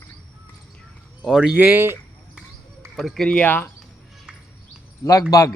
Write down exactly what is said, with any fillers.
और ये प्रक्रिया लगभग